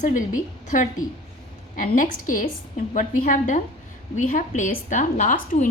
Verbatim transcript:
answer will be thirty. And next case, what we have done, we have placed the last two